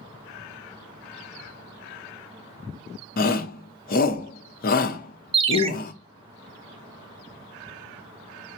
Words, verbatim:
(no speech)